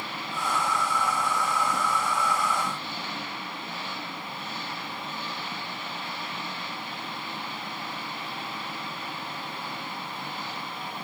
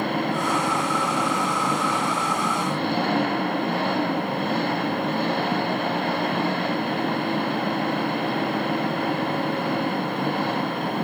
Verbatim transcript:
(no speech)